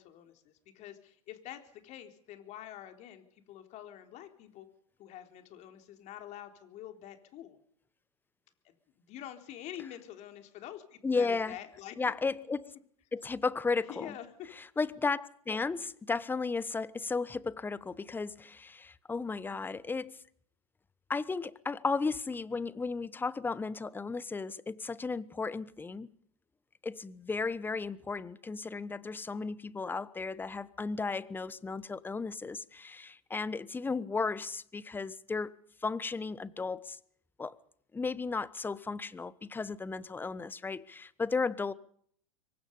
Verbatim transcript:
illnesses. Because if that's the case, then why are, again, people of color and black people who have mental illnesses not allowed to wield that tool? You don't see any mental illness for those people. Yeah, like, yeah, it, it's it's hypocritical. Yeah. Like that stance definitely is so, it's so hypocritical because, oh my God, it's. I think obviously when when we talk about mental illnesses, it's such an important thing. It's very very important considering that there's so many people out there that have undiagnosed mental illnesses, and it's even worse because they're functioning adults. Well, maybe not so functional because of the mental illness, right? But they're adult